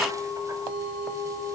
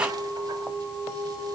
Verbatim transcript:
(no speech)